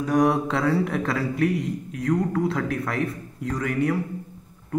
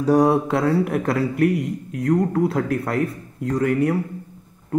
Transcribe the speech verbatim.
the current uh, currently U two thirty-five uranium